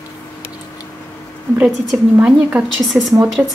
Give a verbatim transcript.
Обратите внимание, как часы смотрятся